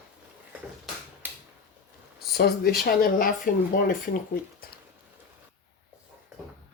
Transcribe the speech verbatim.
Sos de chanel la fin bon e fin kwit.